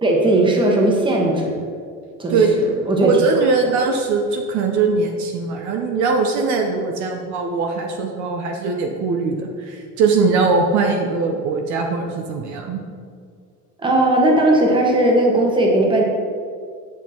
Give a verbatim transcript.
给自己设什么限制，就对，是我觉得我真觉得当时就可能就是年轻嘛，然后你让我现在如果这样的话，我还说实话我还是有点顾虑的，就是你让我换一个国家或者是怎么样。哦，那当时他是那个公司也给你把